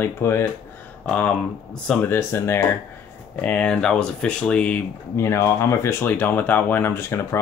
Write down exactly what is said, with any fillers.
put um, some of this in there, and I was officially, you know, I'm officially done with that one. I'm just gonna